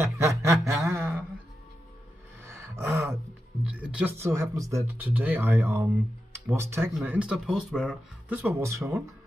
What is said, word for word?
uh, it just so happens that today I um was tagged in an Insta post where this one was shown,